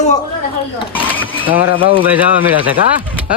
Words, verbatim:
તમારા બાબુભાઈ જવા મળ્યા છે કા?